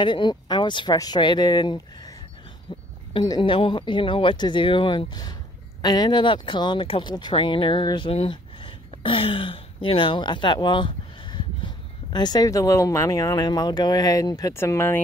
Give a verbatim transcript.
I didn't, I was frustrated and, and didn't know, you know, what to do. And I ended up calling a couple of trainers and, you know, I thought, well, I saved a little money on him. I'll go ahead and put some money